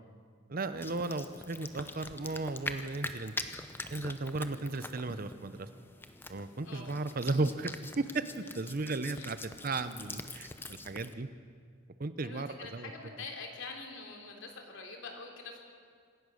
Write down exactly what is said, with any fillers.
لا اللي هو لو صحيت متأخر ماما بقول له انزل انت انزل انت مجرد ما تنزل السلم هتبقى في المدرسة. فما كنتش آه. بعرف ازوغ التزويغة اللي هي بتاعت التعب والحاجات دي ما كنتش طب أنت بعرف كانت ازوغ حاجة فيها. بتضايقك يعني إنه المدرسة قريبة أوي كده